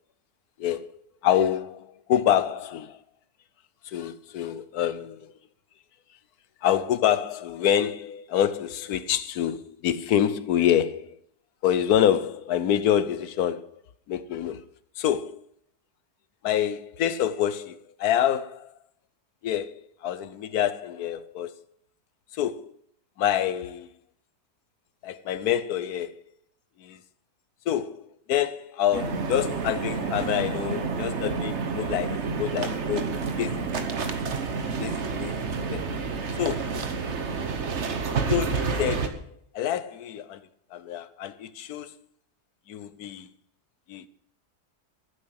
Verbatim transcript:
Yeah, I will go back to to to um I'll go back to when I want to switch to the film school year, because it's one of my major decision making. You know. So my place of worship, I have, yeah, I was in the media team here, of course. So my like my mentor here is, so then I'll just handling camera, you know, just not me move like move like move basically basically. So he told me, he said, I like the way you handle the camera and it shows you will be you